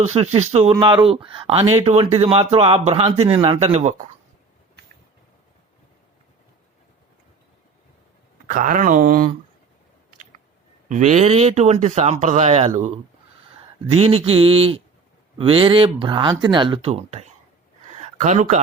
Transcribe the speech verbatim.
సృష్టిస్తూ ఉన్నారు అనేటువంటిది మాత్రం ఆ భ్రాంతి నిన్ను అంటనివ్వకు. కారణం వేరేటువంటి సాంప్రదాయాలు దీనికి వేరే భ్రాంతిని అల్లుతూ ఉంటాయి. కనుక